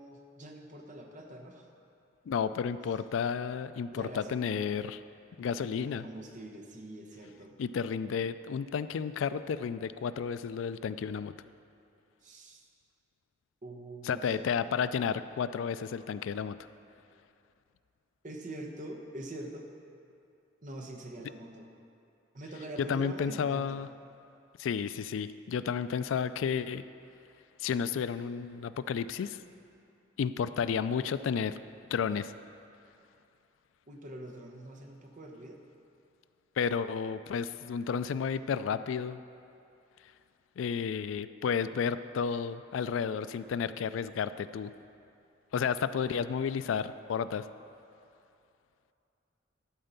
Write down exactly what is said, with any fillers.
Ya no importa la plata, ¿no? No, pero importa, El importa gasto, tener el gasolina combustible, sí, es cierto. y te rinde, un tanque de un carro te rinde cuatro veces lo del tanque de una moto. O sea, te, te Uf, da para llenar cuatro veces el tanque de la moto. es cierto, es cierto. No, sí, sería la moto. Me tocaría Yo también comprarme una moto. pensaba, sí, sí, sí, yo también pensaba que si uno estuviera en un apocalipsis, importaría mucho tener drones, Uy, pero los drones no hacen un poco de ruido. pero pues un dron se mueve hiper rápido, eh, puedes ver todo alrededor sin tener que arriesgarte tú. O sea, hasta podrías movilizar hordas.